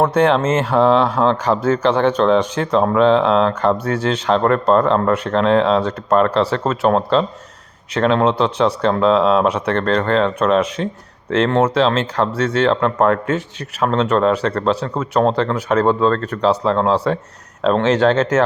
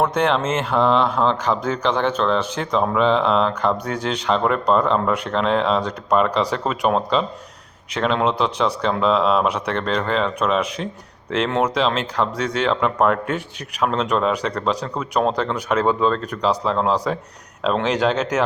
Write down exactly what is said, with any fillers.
মুহূর্তে আমি খাবজির কাছাকাছি চলে আসছি। তো আমরা খাবজি যে সাগরের পার, আমরা সেখানে যে একটি পার্ক আছে খুবই চমৎকার, সেখানে মূলত হচ্ছে আজকে আমরা বাসা থেকে বের হয়ে চলে আসছি। তো এই মুহূর্তে আমি খাবজি যে আপনার পার্কটির ঠিক সামনে চলে আসছি, দেখতে পাচ্ছেন খুব চমৎকার কিন্তু সারিবদ্ধভাবে কিছু গাছ লাগানো আছে এবং এই জায়গাটি